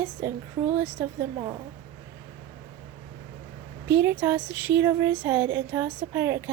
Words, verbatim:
and cruelest of them all. Peter tossed the sheet over his head and tossed the pirate cap